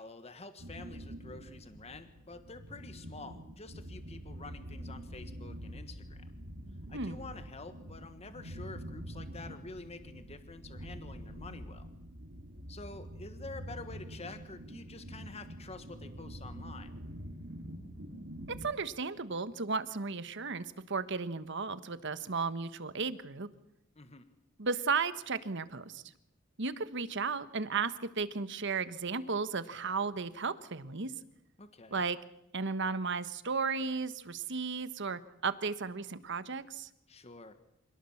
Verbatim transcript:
that helps families with groceries and rent, but they're pretty small. Just a few people running things on Facebook and Instagram. I hmm. do want to help, but I'm never sure if groups like that are really making a difference or handling their money well. So, is there a better way to check, or do you just kind of have to trust what they post online? It's understandable to want some reassurance before getting involved with a small mutual aid group. Mm-hmm. Besides checking their post, you could reach out and ask if they can share examples of how they've helped families. Okay. Like anonymized stories, receipts, or updates on recent projects. Sure.